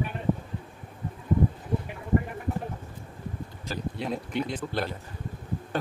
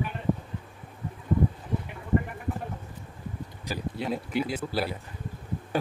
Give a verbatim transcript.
चलिए ये हमने क्रीम बेस को लगा दिया।